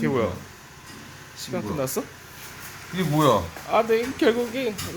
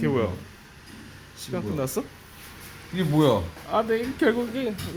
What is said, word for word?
이게 뭐야? 시간 끝났어? 이게 뭐야? 아, 네, 결국에